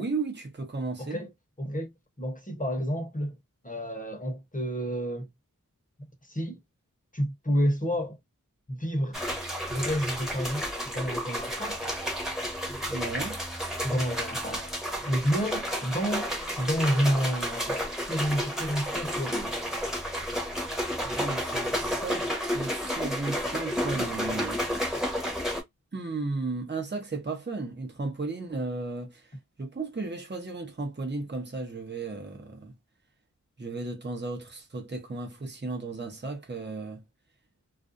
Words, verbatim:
Oui, oui, tu peux Ok, commencer. ok. Donc si par exemple, euh, on te, si tu pouvais soit vivre le reste de ta vie dans, dans la force, Ouais. dans la force, ou bien dans, dans un, sur une, sur une île. Dans une sac ou sur une trampoline? Hmm, un sac, c'est pas fun. Une trampoline, euh, je pense que je vais choisir une trampoline comme ça. Je vais, euh, je vais de temps à autre sauter comme un fou. Sinon, dans un sac, euh,